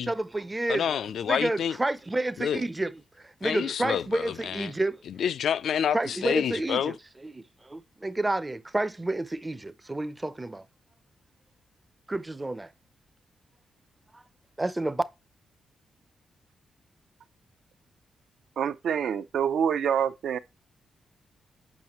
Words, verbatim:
each other for years. Hold on, dude, why nigga, you think Christ went into look, Egypt? Man, nigga, Christ slow, went bro, into man. Egypt. Get this drunk man off Christ the stage, bro. Egypt. Man, get out of here. Christ went into Egypt. So what are you talking about? Scriptures on that. That's in the Bible. I'm saying, so who are y'all saying?